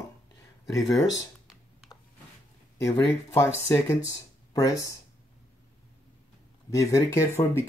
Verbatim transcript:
reverse, every five seconds press. Be very careful because